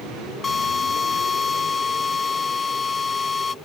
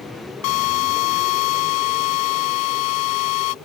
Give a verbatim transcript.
(no speech)